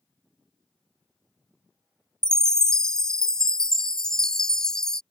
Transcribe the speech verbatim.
(no speech)